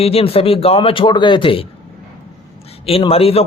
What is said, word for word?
दिन सभी गांव में छोड़ गए थे। इन मरीजों